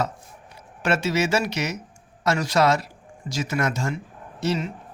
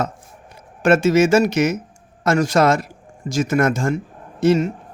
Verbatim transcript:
प्रतिवेदन के अनुसार जितना धन इन